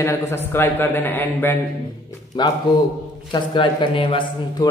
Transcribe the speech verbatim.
channel को subscribe कर देना एंड बेल आपको सब्सक्राइब करने बस थोड़ा